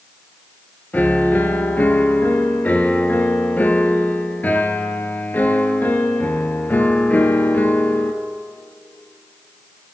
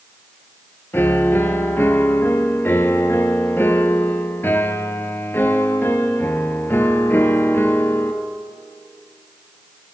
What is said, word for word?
(no speech)